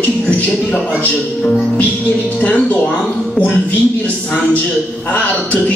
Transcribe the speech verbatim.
Güce bir acı, bilgelikten doğan ulvi bir sancı, artık